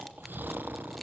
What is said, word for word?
(no speech)